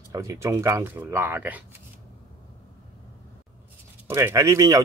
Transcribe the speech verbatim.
有條中間條罅嘅。OK， 喺呢邊有